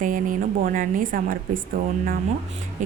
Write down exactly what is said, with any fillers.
నేను బోనాన్ని సమర్పిస్తూ ఉన్నాము.